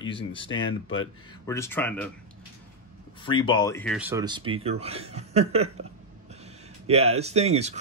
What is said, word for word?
using the stand, but we're just trying to free ball it here, so to speak. Yeah, this thing is